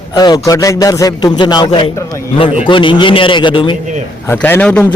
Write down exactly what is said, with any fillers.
Contractor साहेब तुमचं नाव काय? मग कोण इंजिनियर आहे का तुम्ही? हा काय नाव तुमचं?